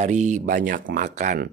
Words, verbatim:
Hari banyak makan.